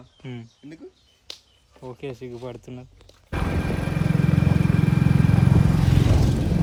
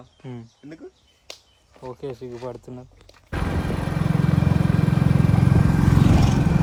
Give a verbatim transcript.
ఎందుకు ఓకే సిగ్గుపడుతున్నా